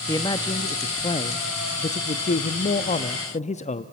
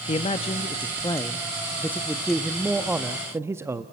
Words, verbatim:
He imagined, it is plain, that it would do him more honour than his oak